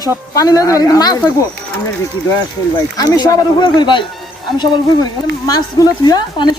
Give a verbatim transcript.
সব পানি লাগে কিন্তু মাছ থাকবো আমরা দেখি দয়া করি ভাই আমি সবার উপরে করি ভাই আমি সবার উপরে করি মাছগুলো তুইয়া পানি